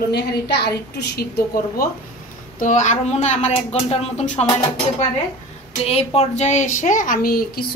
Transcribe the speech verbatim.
নেহারিটা আর একটু সিদ্ধ করব। তো আরও মনে হয় আমার এক ঘন্টার মতন সময় লাগতে পারে। তো এই পর্যায়ে এসে আমি কিছু